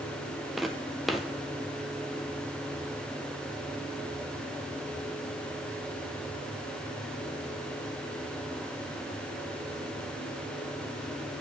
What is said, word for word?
(no speech)